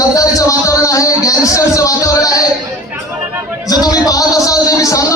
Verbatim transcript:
गद्दारीचं वातावरण आहे, गँगस्टरचं वातावरण आहे. जर तुम्ही पाहत असाल जे मी सांगतो